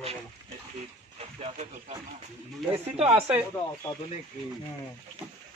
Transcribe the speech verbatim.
AC তো আছে আধুনিক